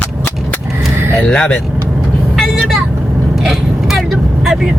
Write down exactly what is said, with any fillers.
I love it. I love it.